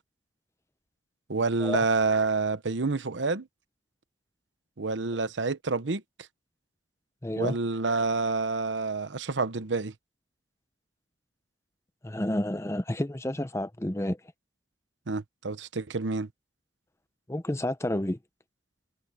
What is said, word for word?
اه. ولا بيومي فؤاد، ولا سعيد ربيك، ايوه. ولا اشرف عبد الباقي؟ آه، اكيد مش اشرف عبد الباقي. ها طب تفتكر مين؟ ممكن ساعات تراويح.